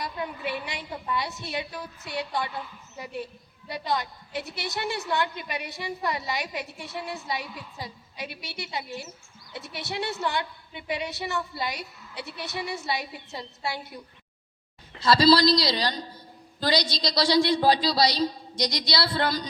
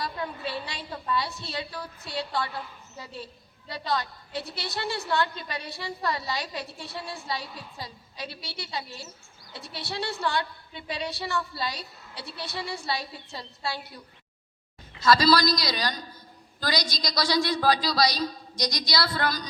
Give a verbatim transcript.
From grade nine Topaz, here to say thought of the day. The thought: education is not preparation for life, education is life itself. I repeat it again. Education is not preparation of life, education is life itself. Thank you. Happy morning, everyone. Today G K questions is brought to you by Jadidya from